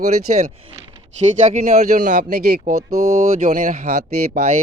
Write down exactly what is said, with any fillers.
করেছেন সেই চাকরি নেওয়ার জন্য আপনাকে কত জনের হাতে পায়ে